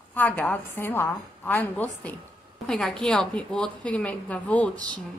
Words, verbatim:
apagado, sei lá. Ai, não gostei. Vou pegar aqui, ó, o outro pigmento da Vult,